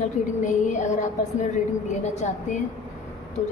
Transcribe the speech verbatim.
Reading नहीं है। अगर आप पर्सनल रीडिंग लेना चाहते हैं तो